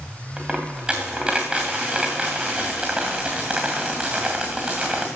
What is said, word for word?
(no speech)